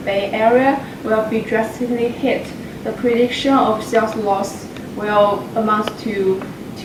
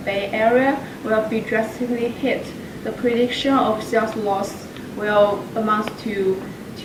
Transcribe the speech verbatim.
Bay Area will be drastically hit. The prediction of sales loss will amount to